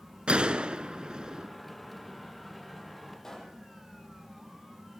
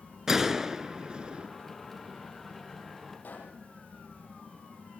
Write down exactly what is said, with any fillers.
(no speech)